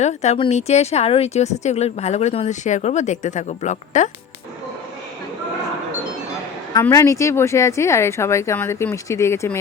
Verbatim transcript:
তারপর নিচে এসে আরও রিচুয়ালস হচ্ছে, এগুলো ভালো করে তোমাদের শেয়ার করবো, দেখতে থাকো ব্লগটা। আমরা নিচেই বসে আছি আর সবাইকে আমাদেরকে মিষ্টি দিয়ে গেছে।